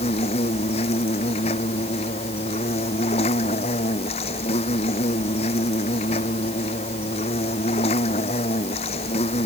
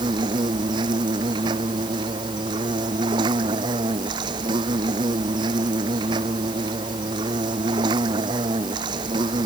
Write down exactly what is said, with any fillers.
(no speech)